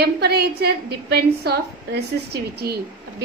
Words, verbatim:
Temperature depends of resistivity.